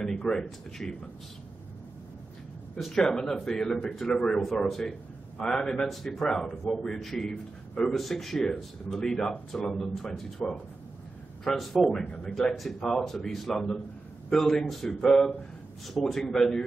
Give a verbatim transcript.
many great achievements. As chairman of the Olympic Delivery Authority, I am immensely proud of what we achieved over six years in the lead up to London twenty twelve, transforming a neglected part of East London, building superb sporting venues,